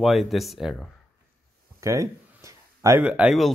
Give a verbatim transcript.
why this error. Okay, I, I will